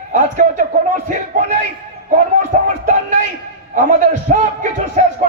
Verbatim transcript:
আজকে হচ্ছে কোনো শিল্প নেই, কর্মসংস্থান নেই, আমাদের সব কিছু শেষ